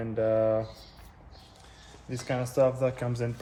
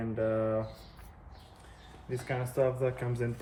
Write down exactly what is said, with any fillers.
and uh, this kind of stuff that comes in